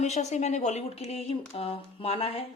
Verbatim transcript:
हमेशा से मैंने बॉलीवुड के लिए ही आ, माना है